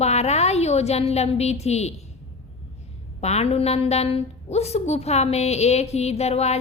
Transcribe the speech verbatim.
बारह योजन लंबी थी। पांडुनंदन उस गुफा में एक ही दरवाजे